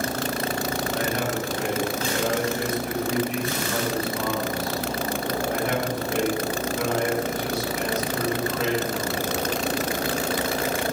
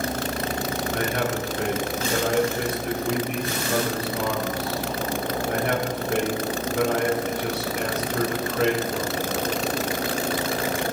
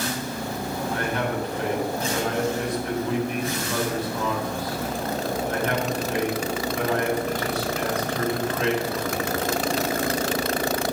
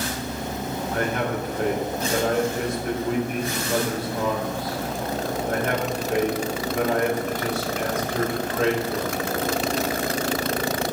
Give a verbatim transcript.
I haven't faith that I have tasted weeping in mother's arms. I haven't faith that I have to just ask her to pray for me.